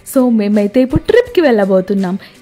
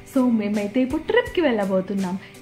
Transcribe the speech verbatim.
So మేమైతే ఇప్పుడు ట్రిప్కి వెళ్ళబోతున్నాం.